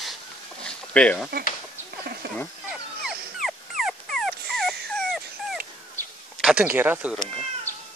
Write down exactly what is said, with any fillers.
Bear. 어? 같은 개라서 그런가?